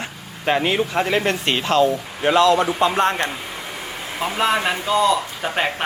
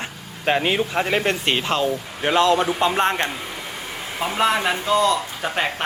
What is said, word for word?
แต่นี้ลูกค้าจะเล่นเป็นสีเทาเดี๋ยวเรามาดูปั๊มล่างกันปั๊มล่างนั้นก็จะแตกต่าง